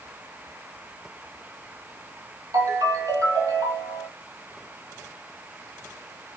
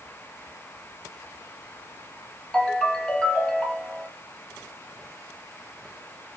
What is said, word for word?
(no speech)